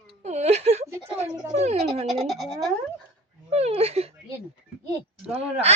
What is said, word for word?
Dito, ano lang. Yan. Yan.